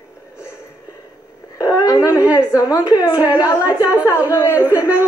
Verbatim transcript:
Anam hər zaman səni Allah can sağlığı versin.